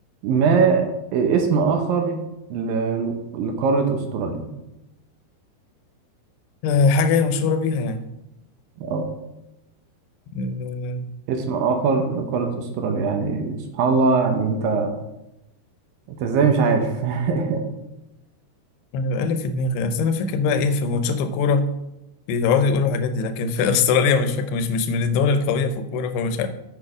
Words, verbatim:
ما اسم آخر ل- لقارة أستراليا؟ آه، حاجة هي مشهورة بيها يعني. أه. آه، اسم آخر لقارة أستراليا، يعني سبحان الله، يعني أنت أنت إزاي مش عارف؟ أنا بقلب في دماغي، أصل أنا فاكر بقى إيه في ماتشات الكورة بيقعدوا يقولوا الحاجات دي، لكن في أستراليا مش فاكر، مش مش من الدول القوية في الكورة، فمش عارف.